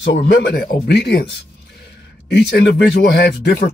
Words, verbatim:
So remember that obedience, each individual has different